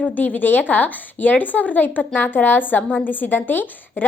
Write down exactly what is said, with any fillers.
ಅಭಿವೃದ್ಧಿ ವಿಧೇಯಕ ಎರಡು ಸಾವಿರದ ಇಪ್ಪತ್ನಾಲ್ಕರ ಸಂಬಂಧಿಸಿದಂತೆ